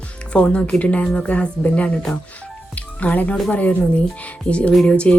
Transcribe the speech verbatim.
Phone നോക്കിയിട്ടുണ്ടായിരുന്നൊക്കെ ഹസ്ബൻഡാണ് കേട്ടോ. ആളെന്നോട് പറയുമായിരുന്നു, നീ ഈ വീഡിയോ ചെയ്ത്